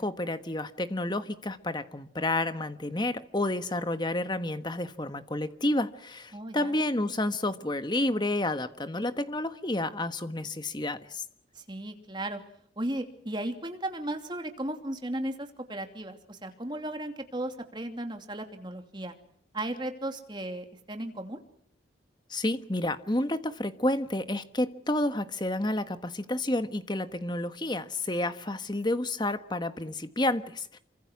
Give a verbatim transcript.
cooperativas tecnológicas para comprar, mantener o desarrollar herramientas de forma colectiva. Oh, ya. También usan software libre, adaptando la tecnología a sus necesidades. Sí, claro. Oye, y ahí cuéntame más sobre cómo funcionan esas cooperativas. O sea, ¿cómo logran que todos aprendan a usar la tecnología? ¿Hay retos que estén en común? Sí, mira, un reto frecuente es que todos accedan a la capacitación y que la tecnología sea fácil de usar para principiantes.